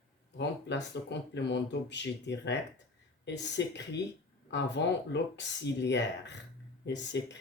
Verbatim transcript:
remplace le complément d'objet direct et s'écrit avant l'auxiliaire. Et s'écrit